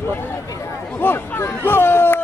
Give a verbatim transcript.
Gol! Gol!